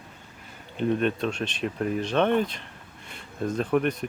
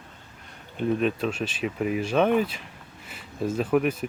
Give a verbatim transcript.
Люди трошечки приїжджають, знаходиться